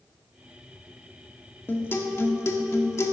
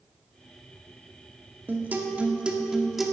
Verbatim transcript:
(no speech)